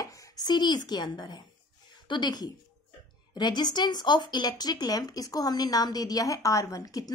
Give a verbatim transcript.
Series के अंदर है। तो देखिए रेजिस्टेंस ऑफ इलेक्ट्रिक लैंप, इसको हमने नाम दे दिया है आर वन। कितना